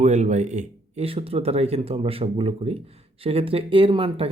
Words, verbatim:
Two L by এ এই সূত্র দ্বারাই কিন্তু আমরা সবগুলো করি। সেক্ষেত্রে এর মানটা